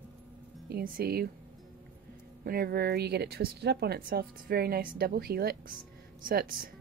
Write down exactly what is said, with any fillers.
You can see whenever you get it twisted up on itself, it's a very nice double helix. So that's